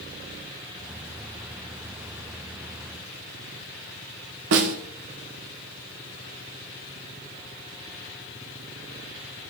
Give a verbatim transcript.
(no speech)